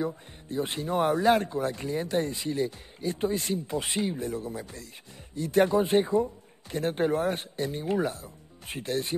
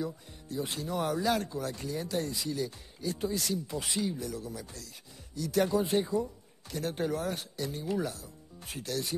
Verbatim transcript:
Digo, sino hablar con la clienta y decirle, esto es imposible lo que me pedís. Y te aconsejo que no te lo hagas en ningún lado. Si te decimos